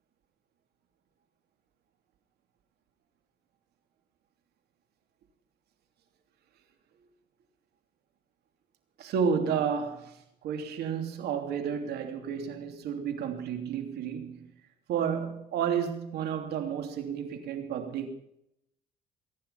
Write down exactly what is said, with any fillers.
So the questions of whether the education is, should be completely free for all is one of the most significant public